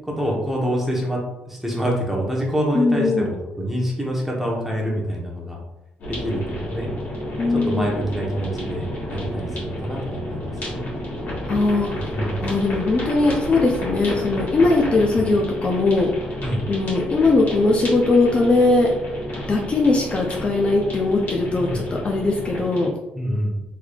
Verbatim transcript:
ことを行動してしましてしまうっていうか、同じ行動に対しても、ちょっと認識の仕方を変えるみたいなのができるっていうので、うちょっと前向きな気持ちでやれたりするのかなと思いますね。ああ、ああ、でも本当にそうですね。その今やってる作業とかも、あの、はい。今のこの仕事のためだけにしか使えないって思ってるとちょっとあれですけど、うんうん。